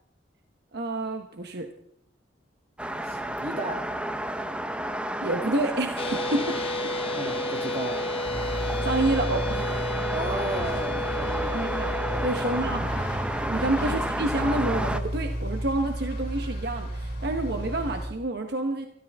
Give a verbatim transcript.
呃，不是。鱼岛。也不对。嗯，不知道。藏医楼。哦。卫生啊。你跟不是藏医箱的时候不对，我说装的其实东西是一样的，但是我没办法提供，我说装的